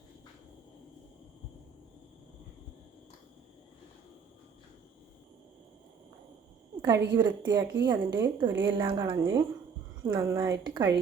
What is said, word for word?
കഴുകി വൃത്തിയാക്കി അതിൻ്റെ തൊലിയെല്ലാം കളഞ്ഞ് നന്നായിട്ട് കഴുകി